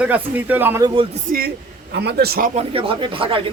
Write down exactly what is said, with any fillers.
কাছে নিতে হলে আমরা বলতেছি আমাদের সব অনেকে ভাবে ঢাকায়